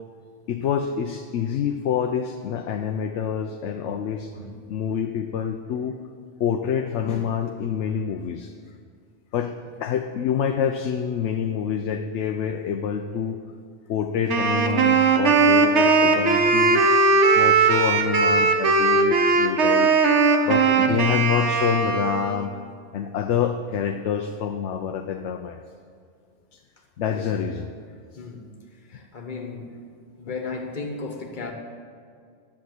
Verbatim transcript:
it was is easy for these uh, animators and all these movie people to portray Hanuman in many movies. But have, you might have seen many movies that they were able to portray Hanuman, or they were able to uh, show Hanuman fighting with wizards, but they have not shown Ram and other characters from Mahabharata and Ramayana. That's the reason. Hmm. I mean, when I think of the